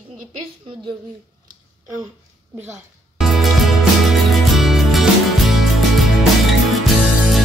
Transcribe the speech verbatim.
tipis menjadi yang besar.